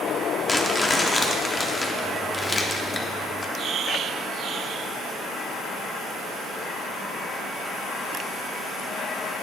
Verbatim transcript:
(no speech)